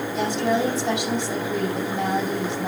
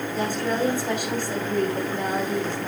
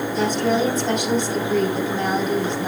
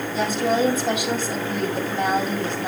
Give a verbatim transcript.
The Australian specialist agreed the malady was not